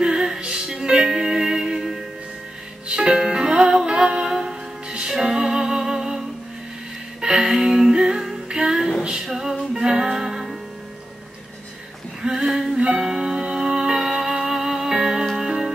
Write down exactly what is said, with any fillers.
是你牵过我的手，还能感受那温柔。